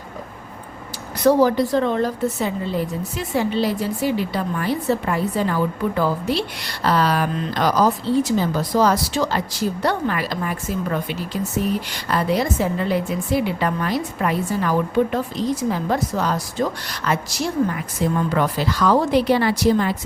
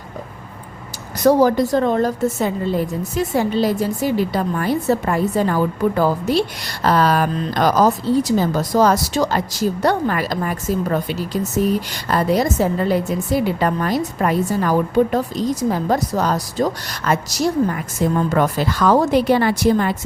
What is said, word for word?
So what is the role of the central agency? Central agency determines the price and output of the um, uh, of each member so as to achieve the ma- maximum profit. You can see uh, there central agency determines price and output of each member so as to achieve maximum profit. How they can achieve maximum